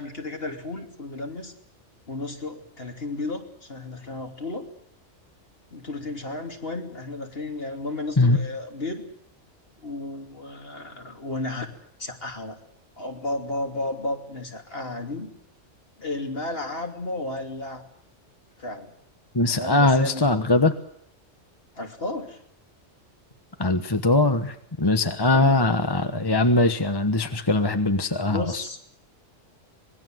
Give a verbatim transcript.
كده كده الفول فول مدمس، ونسلق ثلاثين بيضه عشان احنا داخلين على بطوله. بطوله ايه مش عارف، مش مهم، احنا داخلين يعني المهم نسلق بيض و ونسقعها بقى. اوبا اوبا اوبا اوبا نسقعها دي الملعب مولع فعلا. مسقعة يا اسطى على الغدا؟ على الفطار. على الفطار مسقعة يا عم ماشي، انا ما عنديش مشكلة، بحب المسقعة اصلا. بص